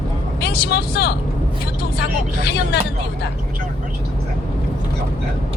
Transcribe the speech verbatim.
맹심 없어. 교통사고 하염나는 이유다.